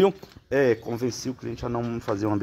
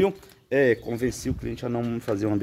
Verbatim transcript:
É, convenci o cliente a não fazer uma